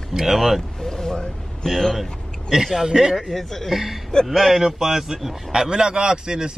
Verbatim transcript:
Yeah, man. Yeah, man. Lain upon something. I mean, I go ask you